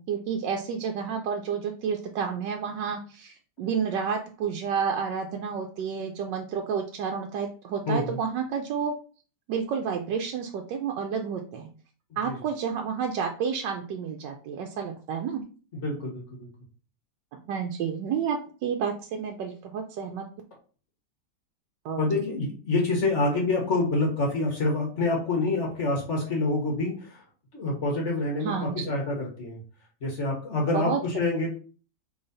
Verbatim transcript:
क्योंकि ऐसी जगह पर जो-जो तीर्थ धाम है वहाँ दिन-रात पूजा आराधना होती है, जो मंत्रों का उच्चारण होता है होता है, हुँ, तो हुँ। वहाँ का जो बिल्कुल वाइब्रेशंस होते हैं वो अलग होते हैं। जी, आपको जी। जहाँ वहाँ जाते ही शांति मिल जाती है, ऐसा लगता है ना? बिल्कुल, बिल्कुल, बिल्कुल। हाँ जी, नहीं आपकी बात से मैं बिल बहुत सहमत हूँ और देखिए, ये ये चीज़ें आगे भी आपको मतलब काफ़ी आप सिर्फ़ अपने आप को नहीं, आपके आस-पास के लोगों को भी अ, पॉज़िटिव रहने में हाँ काफ़ी जी, सहायता करती हैं। जैसे आप अगर आप बहुत खुश रहेंगे